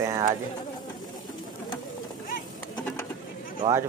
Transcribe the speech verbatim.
हैं आज तो आज